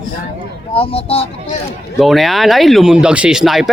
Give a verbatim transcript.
Go na yan. Ay, lumundag si Sniper.